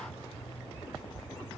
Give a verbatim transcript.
(no speech)